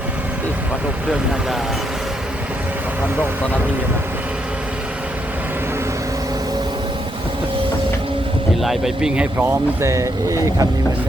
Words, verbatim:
ที่วัดโลกเครื่องน่าจะสองพันโลต่อนาทีนะมีลายไปปิ้งให้พร้อมแต่คันนี้มัน